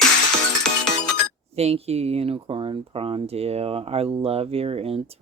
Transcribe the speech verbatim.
Thank you, Unicorn Pondale. I love your intro.